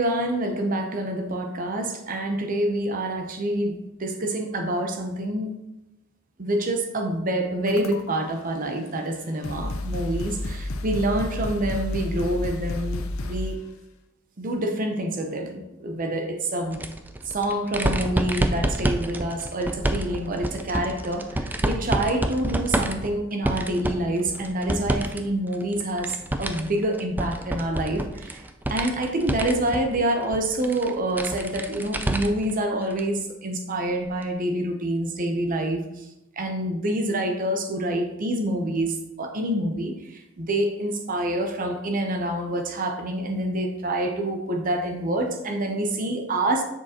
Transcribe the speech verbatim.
Everyone, welcome back to another podcast. And today we are actually discussing about something which is a be- very big part of our life, that is cinema, movies. We learn from them, we grow with them, we do different things with them, whether it's some song from a movie that stays with us, or it's a feeling, or it's a character. We try to do something in our daily lives, and that is why I feel movies has a bigger impact in our life. And I think that is why they are also uh, said that you know movies are always inspired by daily routines, daily life, and these writers who write these movies or any movie, they inspire from in and around what's happening, and then they try to put that in words, and then we see us